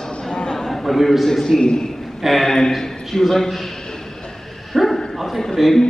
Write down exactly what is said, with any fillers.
when we were sixteen, and she was like, sure, I'll take the baby.